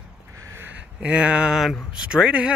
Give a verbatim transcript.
And straight ahead